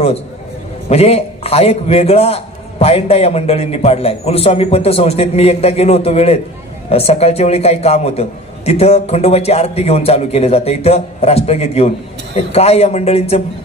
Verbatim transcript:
म्हणजे हा एक वेगळा पायंडा या मंडळींनी पाडलाय. कुलस्वामी पतसंस्थेत मी एकदा गेलो होतो वेळेत, सकाळच्या वेळी काही काम होतं, तिथं खंडोबाची आरती घेऊन चालू केलं जातं, इथं राष्ट्रगीत घेऊन. काय या मंडळींचं